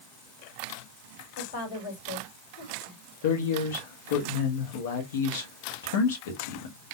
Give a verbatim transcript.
Her father whispered. Thirty years, footmen, lackeys, turns fifteen.